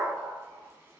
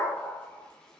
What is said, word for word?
(no speech)